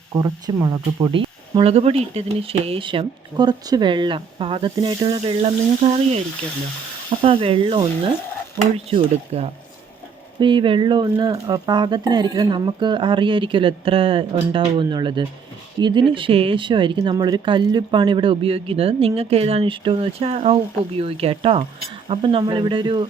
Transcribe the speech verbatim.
കുറച്ച് മുളക് പൊടി. മുളക് പൊടി ഇട്ടതിന് ശേഷം കുറച്ച് വെള്ളം, പാകത്തിനായിട്ടുള്ള വെള്ളം നിങ്ങൾക്ക് അറിയായിരിക്കുമല്ലോ. അപ്പോൾ ആ വെള്ളം ഒന്ന് ഒഴിച്ചു കൊടുക്കുക. അപ്പോൾ ഈ വെള്ളം ഒന്ന് പാകത്തിനായിരിക്കും, നമുക്ക് അറിയായിരിക്കുമല്ലോ എത്ര ഉണ്ടാവും എന്നുള്ളത്. ഇതിന് ശേഷമായിരിക്കും നമ്മളൊരു കല്ലുപ്പാണ് ഇവിടെ ഉപയോഗിക്കുന്നത്. നിങ്ങൾക്ക് ഏതാണ് ഇഷ്ടമെന്ന് വെച്ചാൽ ആ ഉപ്പ് ഉപയോഗിക്കാം കേട്ടോ. അപ്പം നമ്മളിവിടെ ഒരു